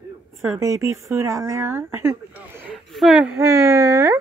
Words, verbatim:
for baby food on there for her.